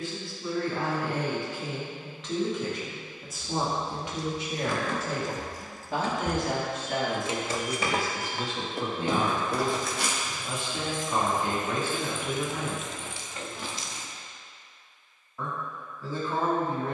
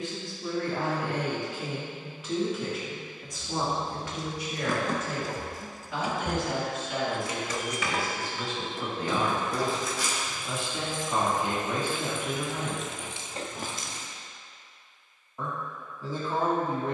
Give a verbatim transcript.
Patient's blurry-eyed aide came to the kitchen and slumped into a chair at the table. Five days after Saturday's release, his whistle took the arm forward. A staff car came racing up to the room. And the car will be ready.